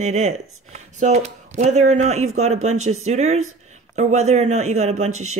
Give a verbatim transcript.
it is. So whether or not you've got a bunch of suitors or whether or not you got a bunch of shit